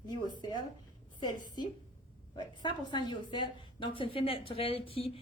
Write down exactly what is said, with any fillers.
Lyocell. Celle-ci, ouais, cent pour cent Lyocell. Donc, c'est une fille naturelle qui